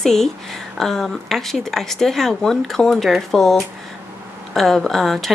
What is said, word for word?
See, um, actually I still have one colander full of uh, Chinese